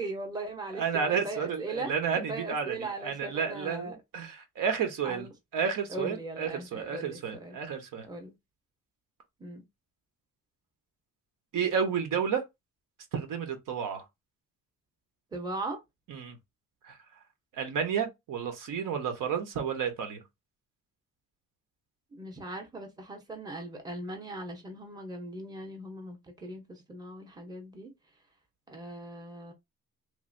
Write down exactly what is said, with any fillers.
والله معلش أنا عليّا كفاية السؤال أسئلة، اللي أنا هاني بيه كفاية القعدة أسئلة دي، أنا علشان لا لا أنا آخر سؤال، معلش. آخر قُل لي سؤال، يالّا آخر سؤال، آخر قُل آخر لي سؤال، السؤال، آخر سؤال. قُل لي. إمم. إيه أول دولة استخدمت الطباعة؟ طباعة؟ إمم. ألمانيا والّا الصين والّا فرنسا والّا إيطاليا؟ مش عارفة، بس حاسة إن ألب ألمانيا علشان هُم جامدين يعني وهُم مبتكرين في الصناعة والحاجات دي. آآ